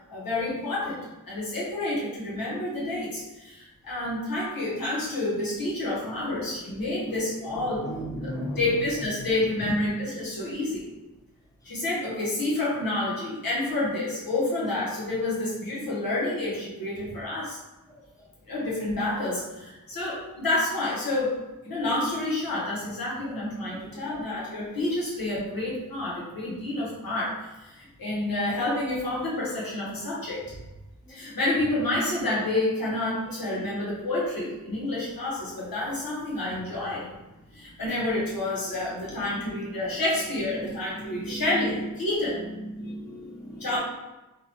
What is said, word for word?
uh, very important, and it's imperative to remember the dates. And thank you, thanks to this teacher of ours, she made this all uh, date business, date remembering business so easy. She said, okay, C for chronology, N for this, O for that. So there was this beautiful learning aid she created for us, you know, different battles. So that's why. So, you know, long story short, that's exactly what I'm trying to tell, that your teachers play a great part, a great deal of part in uh, helping you form the perception of a subject. Many people might say that they cannot uh, remember the poetry in English classes, but that is something I enjoyed. Whenever it was uh, the time to read uh, Shakespeare, the time to read Shelley, Keaton, Charles